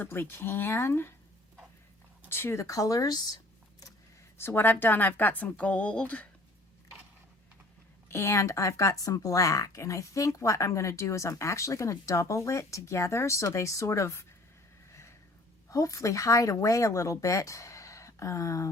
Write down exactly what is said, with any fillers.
possibly can to the colors. So what I've done, I've got some gold and I've got some black. And I think what I'm going to do is I'm actually going to double it together so they sort of hopefully hide away a little bit. Um,